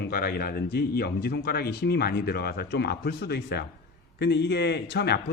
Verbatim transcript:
손가락이라든지 이 엄지손가락에 힘이 많이 들어가서 좀 아플 수도 있어요. 근데 이게 처음에 아픈